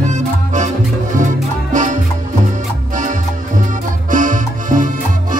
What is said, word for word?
(no speech)